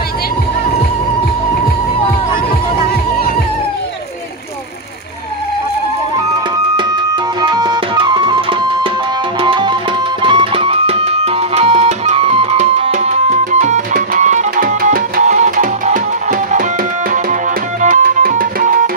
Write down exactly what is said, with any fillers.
(no speech)